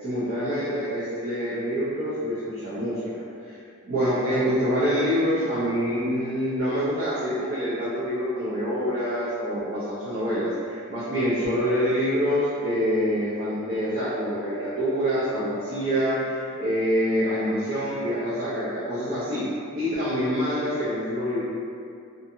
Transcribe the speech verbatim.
Simultáneamente es leer libros y escuchar música. Bueno, en cuestión a leer libros, a mí no me gusta así como que leer tantos libros como de obras o basados en novelas. Más bien, suelo leer libros, eh, fan- eh, o sea, como de caricaturas, fantasía, eh, animación, y, o sea, ca- cosas así. Y también mangas que vienen siendo